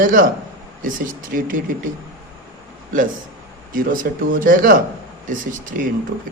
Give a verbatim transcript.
जाएगा, this is three T D T plus zero से to हो जाएगा, this is three into T.